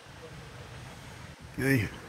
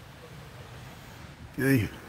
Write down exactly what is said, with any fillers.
Okay.